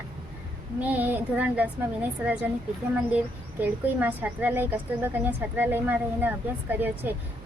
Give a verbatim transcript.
મેં ધોરણ દસમાં વિનય સદાચાર્ય વિદ્યા મંદિર કેળકુઈમાં છાત્રાલય કસ્તુરબા કન્યા છાત્રાલયમાં રહીને અભ્યાસ કર્યો છે.